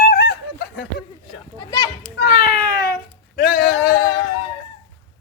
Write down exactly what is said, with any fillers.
Aday!